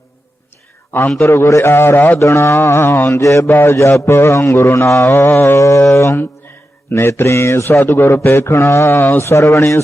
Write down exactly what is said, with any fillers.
ਅੰਤਰ ਗੁਰ ਆਰਾਧਨਾ ਜੇਬਾ ਜਪ ਗੁਰੂ ਨਾਮ। ਨੇਤਰੀ ਸਤਿਗੁਰ ਪੇਖਣਾ ਸਰਵਣੀ